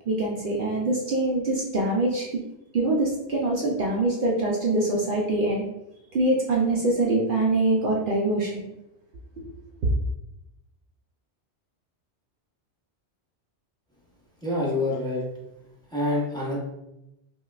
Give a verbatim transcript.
we can say. And this change, this damage, you know, this can also damage the trust in the society and creates unnecessary panic or diversion. Yeah, you are right. And another